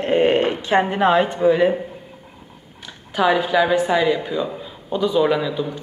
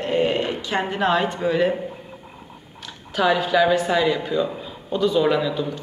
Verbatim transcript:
e, kendine ait böyle tarifler vesaire yapıyor. O da zorlanıyordu